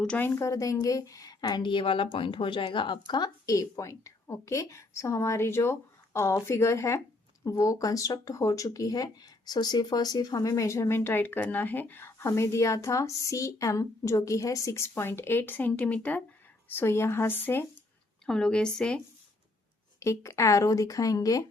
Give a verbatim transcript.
Join कर देंगे and ये वाला पॉइंट हो जाएगा आपका ए पॉइंट। ओके, सो हमारी जो फिगर uh, है वो कंस्ट्रक्ट हो चुकी है। सो सिर्फ और सिर्फ हमें मेजरमेंट राइट करना है। हमें दिया था सी एम जो कि है सिक्स पॉइंट एट सेंटीमीटर। सो यहाँ से हम लोग ऐसे एक एरो दिखाएंगे